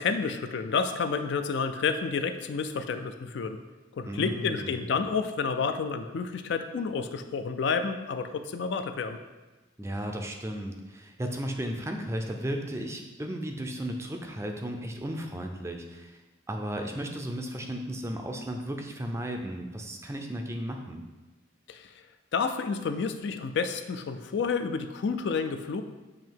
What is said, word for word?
Händeschütteln, das kann bei internationalen Treffen direkt zu Missverständnissen führen. Konflikte entstehen dann Hm. oft, wenn Erwartungen an Höflichkeit unausgesprochen bleiben, aber trotzdem erwartet werden. Ja, das stimmt. Ja, zum Beispiel in Frankreich, da wirkte ich irgendwie durch so eine Zurückhaltung echt unfreundlich. Aber ich möchte so Missverständnisse im Ausland wirklich vermeiden. Was kann ich denn dagegen machen? Dafür informierst du dich am besten schon vorher über die kulturellen Geflo